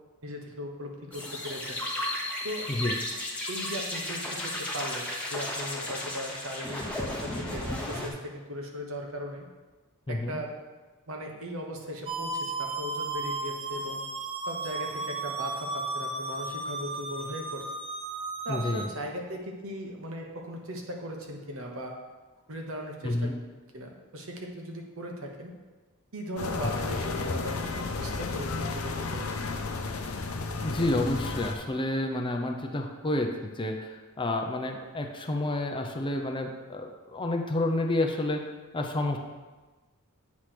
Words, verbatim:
নিজে থেকে উপলব্ধি করতে পেরেছেন। তো এই যে আপনি করতে পারলেন যে আপনার শারীরিক থেকে দূরে সরে যাওয়ার কারণে একটা মানে এই অবস্থায় এসে পৌঁছেছেন, আপনার ওজন বেড়ে গিয়েছে এবং সব জায়গা থেকে একটা বাধা পাচ্ছেন, আপনি মানসিকভাবে দুর্বল হয়ে পড়ছেন। আপনার জায়গা থেকে কি মানে কখনো চেষ্টা করেছেন কিনা বা ঘুরে দাঁড়ানোর চেষ্টা কিনা? তো সেক্ষেত্রে যদি করে থাকেন কি ধরনের চেষ্টা করবেন? জি, অবশ্যই। আসলে মানে আমার যেটা হয়েছে যে আ মানে এক সময় আসলে মানে আ অনেক ধরনেরই আসলে আ সমস্যা